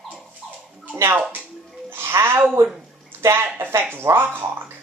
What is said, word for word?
Now, how would that affect Rockhawk?